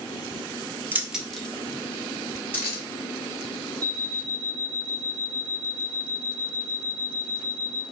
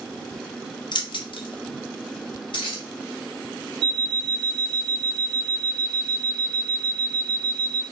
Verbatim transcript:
(no speech)